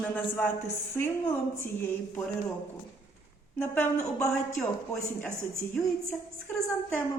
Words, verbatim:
назвати символом цієї пори року? Напевно, у багатьох осінь асоціюється з хризантемами.